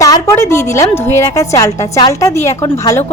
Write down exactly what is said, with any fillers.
তারপরে দিয়ে দিলাম ধুয়ে রাখা চালটা চালটা দিয়ে এখন ভালো